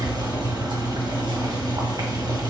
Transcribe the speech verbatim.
(no speech)